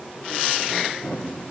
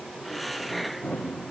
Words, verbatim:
(no speech)